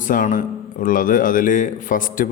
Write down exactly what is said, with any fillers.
ആണ് ഉള്ളത്. അതിൽ ഫസ്റ്റ്